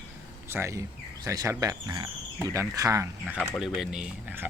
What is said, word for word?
ใส่ใส่ชาร์จแบตนะฮะอยู่ด้านข้างนะครับบริเวณนี้นะครับ